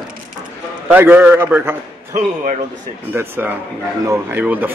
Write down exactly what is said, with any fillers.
Tiger uppercut. Oh, I rolled the six. And that's uh, no, I rolled the